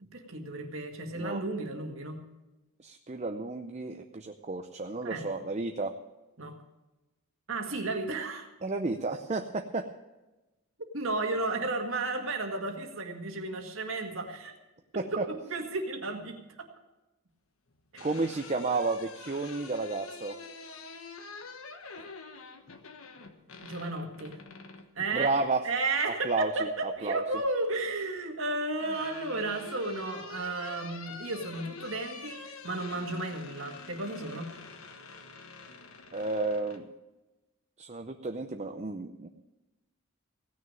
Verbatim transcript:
Perché dovrebbe, cioè se la allunghi, No, la allunghi, no? s- più la allunghi e più si accorcia. Non lo so, la Eh, vita. no. Ah, sì, la vita. È la vita. No, io no, era ormai, ormai era andata fissa che dicevi una scemenza. Comunque sì, la vita. Come si chiamava Vecchioni da ragazzo? Giovanotti. Eh? Brava, applausi, Eh? applausi. Yuhu! Eh, allora, sono... ehm, io sono tutto denti, ma non mangio mai nulla. Che cosa sono? Eh, sono tutto denti, ma un,